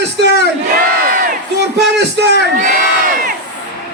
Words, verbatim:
Palestine! Yes! For Palestine! Yes!